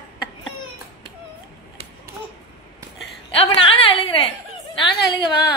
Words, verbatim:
அப்ப நானும் அழுகிறேன் நானும் அழுகவா?